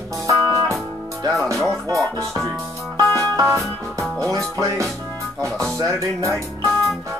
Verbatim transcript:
down on North Walker Street. Only place on a Saturday night.